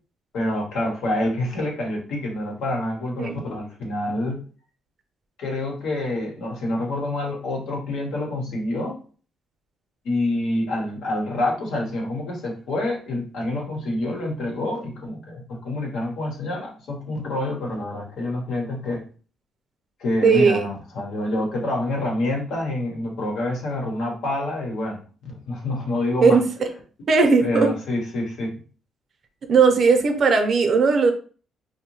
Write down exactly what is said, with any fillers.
Pero claro, fue a él que se le cayó el ticket, no era para nada culpa de Sí. nosotros. Al final, creo que, no, si no recuerdo mal, otro cliente lo consiguió y al, al rato, o sea, el señor como que se fue, y alguien lo consiguió, lo entregó y como que después comunicaron con el señor. Ah, eso fue un rollo, pero la verdad es que hay unos clientes que, que mira, Sí, no, o sea, yo, yo que trabajo en herramientas y me provoca a veces agarrar una pala y bueno, no, no, no digo en más, pero serio. sí, sí, sí. No, sí, es que para mí uno de los